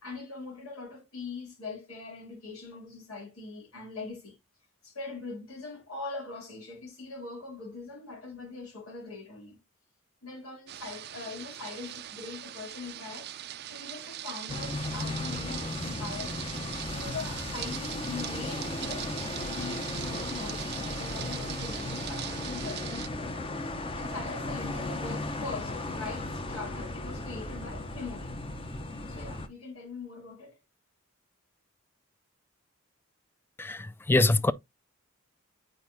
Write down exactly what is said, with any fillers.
and he promoted a lot of peace, welfare, and education of the society and legacy. Spread Buddhism all across Asia. If you see the work of Buddhism, that is by the Ashoka the Great only. Then comes Cy- uh, you know Cyrus the Great, the Persian Empire. So he was the founder of the Achaemenid Empire. He was a highly literate ruler who used knowledge uh, to influence the judgment. And Cyrus the Elector was the first rights charter. It was created by him only. So yeah, you can tell me more about it. Yes, of course.